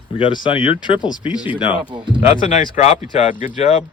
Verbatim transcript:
We got a sunny. You're triple species now. Couple. That's a nice crappie, Tad. Good job.